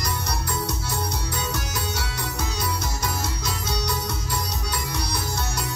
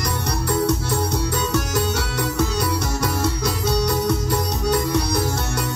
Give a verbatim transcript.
(no speech)